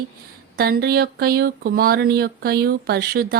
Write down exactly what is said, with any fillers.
తండ్రి యొక్కయు కుమారుని యొక్కయు పరిశుద్ధ